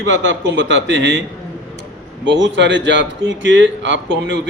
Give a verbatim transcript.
बात आपको हम बताते हैं, बहुत सारे जातकों के आपको हमने